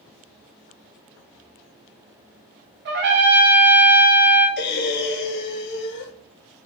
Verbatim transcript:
(no speech)